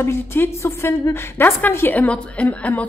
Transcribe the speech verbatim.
Stabilität zu finden. Das kann hier emo em